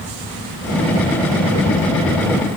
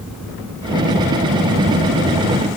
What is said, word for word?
(no speech)